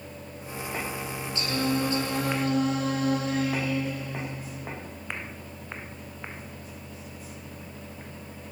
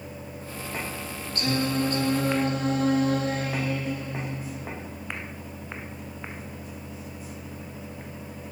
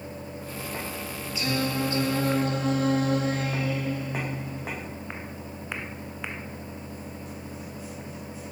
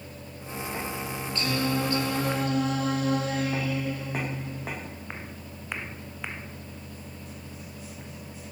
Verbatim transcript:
(no speech)